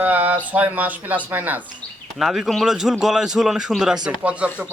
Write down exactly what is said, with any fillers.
ছয় মাস plus minus. নাভি কম্বলের ঝুল, গলায় ঝুল অনেক সুন্দর আছে।